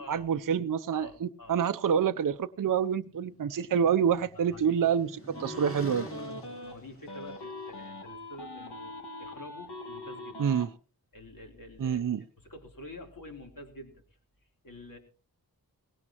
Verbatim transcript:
عاجبه الفيلم مثلا، انا هدخل اقول لك الاخراج حلو قوي وانت تقول لي التمثيل حلو قوي، وواحد تالت يقول لا الموسيقى التصويريه حلوه قوي. هو دي الفكره بقى في انترستيلر، ان اخراجه ممتاز جدا. امم ال- ال- ال- امم الموسيقى التصويريه فوق الممتاز جدا. ال-